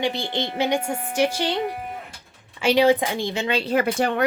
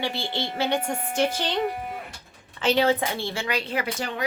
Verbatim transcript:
Going to be eight minutes of stitching. I know it's uneven right here, but don't worry.